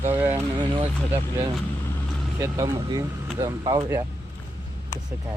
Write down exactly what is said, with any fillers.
जाऊया नवीन वर्षात आपल्या शेतामध्ये जाऊन पाहूया कसं काय.